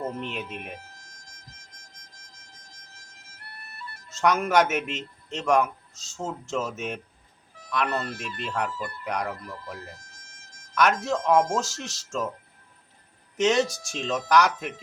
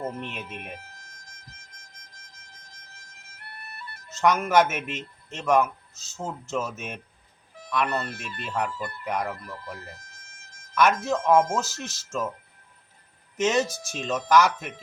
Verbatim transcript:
কমিয়ে দিলেন। সংজ্ঞা দেবী এবং সূর্যদেব আনন্দে বিহার করতে আরম্ভ করলেন। আর যে অবশিষ্ট তেজ ছিল তা থেকে